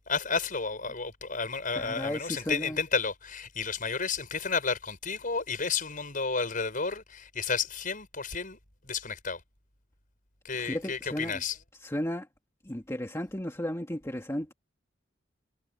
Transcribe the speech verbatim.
Haz, hazlo, o, o, o, al, a, a menos inté, inténtalo. Y los mayores empiezan a hablar contigo y ves un mundo alrededor y estás cien por ciento desconectado. ¿Qué, Fíjate, ¿qué, ¿qué suena, opinas? Suena interesante, no solamente interesante,